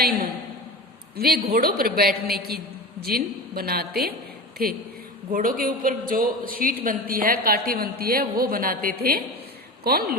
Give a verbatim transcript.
वे घोड़ों पर बैठने की जिन बनाते थे। घोड़ों के ऊपर जो शीट बनती है, काठी बनती है, वो बनाते थे कौन?